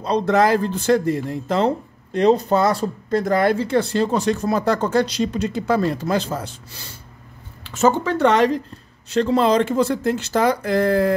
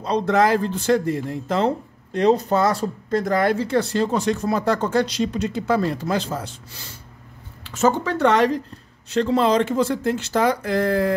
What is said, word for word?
ao drive do C D, né? Então eu faço pendrive, que assim eu consigo formatar qualquer tipo de equipamento, mais fácil. Só que o pendrive chega uma hora que você tem que estar... É...